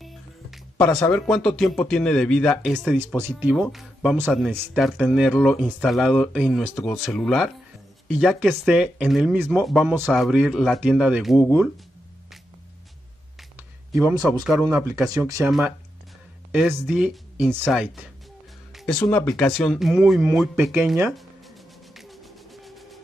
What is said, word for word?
Para saber cuánto tiempo tiene de vida este dispositivo, vamos a necesitar tenerlo instalado en nuestro celular. Y ya que esté en el mismo, vamos a abrir la tienda de Google. Y vamos a buscar una aplicación que se llama S D Insight. Es una aplicación muy muy pequeña.